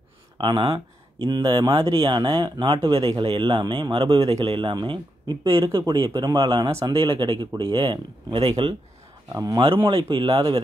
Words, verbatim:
ஆனால் இந்த மாதிரியான நாட்டு விதைகளை எல்லாமே, மரபு விதைகளை எல்லாமே இப்போ இருக்கக்கூடிய பெரும்பாலான சந்தையில் கிடைக்கக்கூடிய விதைகள் மறுமுளைப்பு இல்லாத விதை